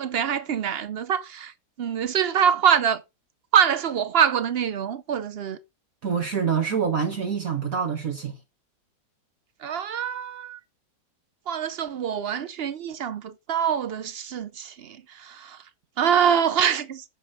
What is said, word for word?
对，还挺难的。他，嗯，所以说他画的画的是我画过的内容，或者是不是的，是我完全意想不到的事情。啊，画的是我完全意想不到的事情啊，画的是